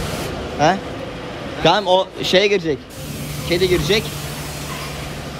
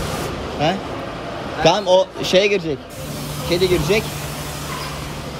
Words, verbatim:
He? Tamam o şeye girecek. Kedi girecek.